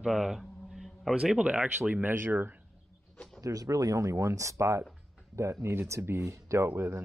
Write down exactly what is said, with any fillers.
Uh, I was able to actually measure, there's really only one spot that needed to be dealt with, and